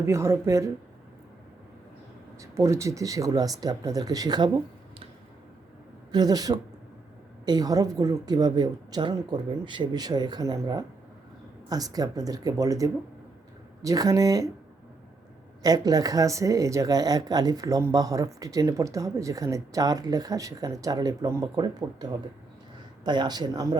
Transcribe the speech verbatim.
আরবি হরফের পরিচিতি সেগুলো আজকে আপনাদেরকে শেখাবো। প্রিয় দর্শক, এই হরফগুলো কিভাবে উচ্চারণ করবেন সে বিষয়ে এখানে আমরা আজকে আপনাদেরকে বলে দেব। যেখানে এক লেখা আছে এই জায়গায় এক আলিফ লম্বা হরফটি টেনে পড়তে হবে, যেখানে চার লেখা সেখানে চার আলিফ লম্বা করে পড়তে হবে। তাই আসেন আমরা